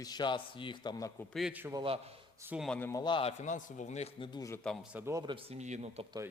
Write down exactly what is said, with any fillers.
час їх там накопичувала, сума немала, а фінансово в них не дуже там все добре в сім'ї. Ну, тобто